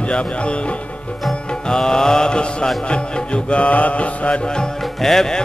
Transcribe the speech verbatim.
ਜਪ ਆਦ ਸੱਚ ਜੁਗਾਦ ਸੱਚ ਹੈ